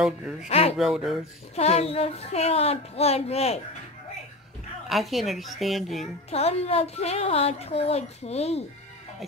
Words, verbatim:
Rotors, new rotors. Turn the channel towards me. I can't understand you. Turn the channel towards me. I